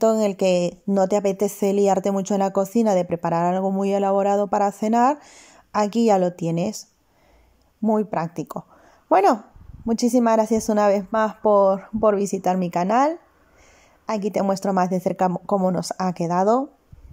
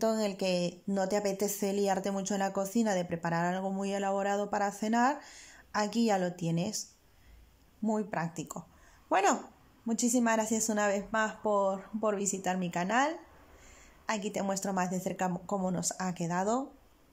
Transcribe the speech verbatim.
momento en el que no te apetece liarte mucho en la cocina de preparar algo muy elaborado para cenar, aquí ya lo tienes. Muy práctico. Bueno, muchísimas gracias una vez más por, por visitar mi canal. Aquí te muestro más de cerca cómo nos ha quedado.